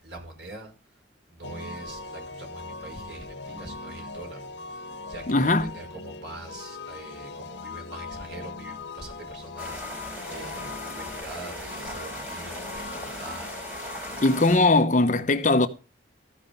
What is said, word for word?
la moneda no es la que usamos en mi país, que es el sino es el dólar, ya que va a tener como más, eh, como viven más extranjeros, viven bastante personas retiradas. ¿Y cómo con respecto a... Do